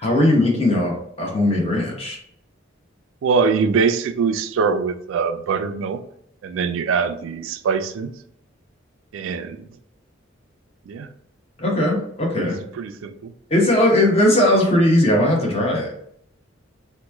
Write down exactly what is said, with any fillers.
How are you making a, a homemade ranch? Well, you basically start with uh, buttermilk and then you add the spices and yeah, Okay, it's okay. pretty simple. It sounds it, that sounds pretty easy. I'll have to try it.